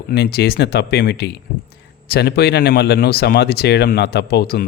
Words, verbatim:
నేను చేసిన తప్పేమిటి? చనిపోయిన నెమళ్లను సమాధి చేయడం నా తప్పవుతుందా?